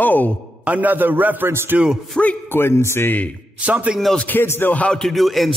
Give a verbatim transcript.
Oh, another reference to frequency. Something those kids know how to do in